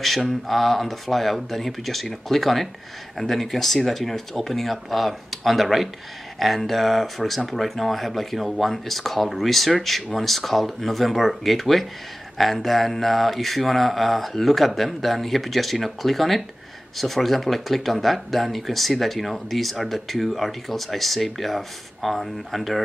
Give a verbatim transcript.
uh, on the flyout, then you have to just you know click on it, and then you can see that you know it's opening up uh, on the right. And uh, for example, right now I have like you know one is called research, one is called November Gateway, and then uh, if you wanna uh, look at them, then you have to just you know click on it. So for example, I clicked on that, then you can see that you know these are the two articles I saved uh, on under